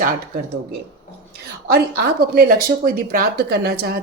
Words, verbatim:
Start कर दोगे। और आप अपने लक्ष्यों को यदि प्राप्त करना चाहते